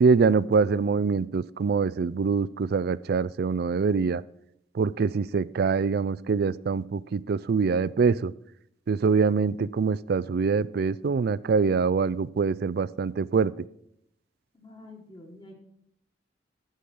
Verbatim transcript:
Si ella no puede hacer movimientos como a veces bruscos, agacharse o no debería, porque si se cae, digamos que ya está un poquito subida de peso. Entonces obviamente como está subida de peso, una caída o algo puede ser bastante fuerte.